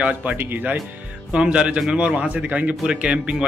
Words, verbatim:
आज पार्टी की जाए। तो हम जा रहे जंगल में और वहाँ से दिखाएंगे पूरे कैंपिंग